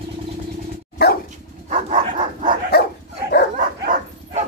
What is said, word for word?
(no speech)